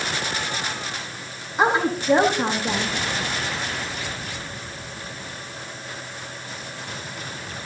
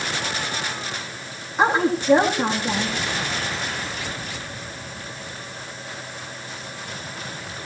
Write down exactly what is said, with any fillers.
Oh, I do apologize.